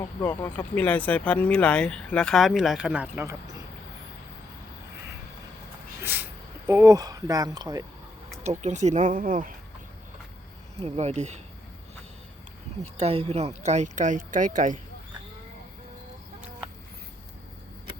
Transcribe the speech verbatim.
ออกดอกนะครับมีหลายสายพันธุ์มีหลายราคามีหลายขนาดนะครับโอ้ด่างข่อยตกจังสิเนาะเรียบร้อยดีไก่พี่น้องไก่ไก่ไก่ไก่